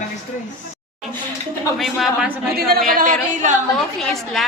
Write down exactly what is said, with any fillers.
May mapasok na kami pero coffee is life.